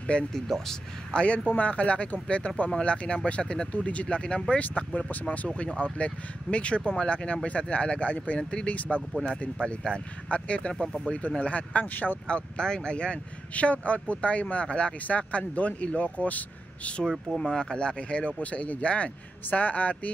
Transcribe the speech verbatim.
twenty-two. Ayan po mga kalaki, kompleto na po ang mga lucky numbers natin na two digit lucky numbers. Takbo na po sa mga suki yung outlet. Make sure po mga lucky numbers natin na alagaan nyo po yun ng three days bago po natin palitan. At ito na po ang paborito ng lahat, ang shout out time. Ayan, shout out po tayo mga kalaki sa Candon, Ilocos Sur po mga kalaki. Hello po sa inyo dyan sa ating